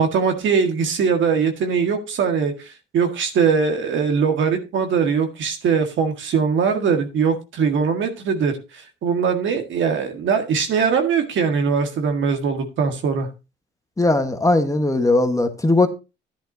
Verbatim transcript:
matematiğe ilgisi ya da yeteneği yoksa, hani yok işte e, logaritmadır, yok işte fonksiyonlardır, yok trigonometridir. Bunlar ne yani, ne, işine yaramıyor ki yani üniversiteden mezun olduktan sonra. Yani aynen öyle valla. Trigon